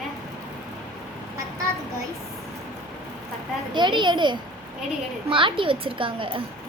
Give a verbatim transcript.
பத்தாது गाइस பத்தாது. எடு எடு எடு எடு மாட்டி வச்சிருக்காங்க.